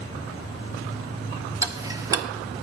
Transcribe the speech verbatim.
(no speech)